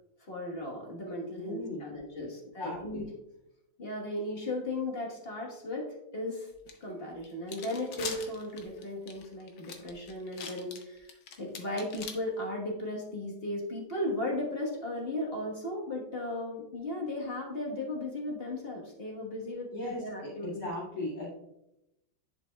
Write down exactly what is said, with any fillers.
for uh, the mental health challenges. The yeah, the initial thing that starts with is comparison, and then it takes on to different things like depression, and then like why people are depressed these days. People were depressed earlier also, but um, yeah, they have their they were busy with themselves. They were busy with Yes, their e- activities. exactly.